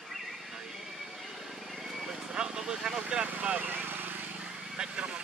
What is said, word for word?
Mình sẽ học có vừa khăn ông chứ là